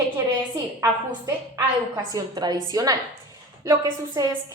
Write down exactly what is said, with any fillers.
¿Qué quiere decir? Ajuste a educación tradicional. Lo que sucede es que